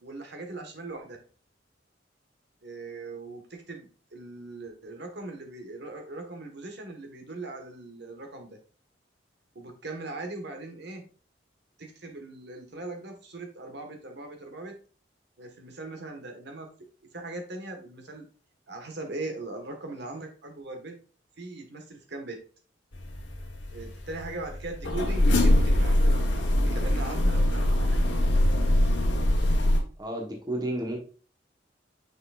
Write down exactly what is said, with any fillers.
والحاجات اللي على الشمال لوحدها، آه، وبتكتب ال- الرقم اللي بي... الر- رقم البوزيشن اللي بيدل على ال- الرقم ده، وبتكمل عادي. وبعدين ايه، تكتب ال- اللي طلع لك ده في صورة أربعة بت أربعة بت أربعة بت في المثال مثلا ده. انما في, في حاجات تانية المثال على حسب ايه ال- الرقم اللي عندك اكبر بت فيه يتمثل في كام بت. آه، تاني حاجة بعد كده الديكودنج، اتكلمنا عنها. اه الديكودينج ممكن